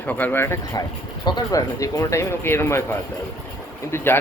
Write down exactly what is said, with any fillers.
সকালবেলাটা খায়, সকালবেলা না যে কোনো টাইমে ওকে এরমভাবে খাওয়াতে হবে, কিন্তু